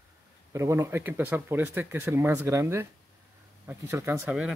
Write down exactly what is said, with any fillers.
Pero bueno, hay que empezar por este, que es el más grande. Aquí se alcanza a ver.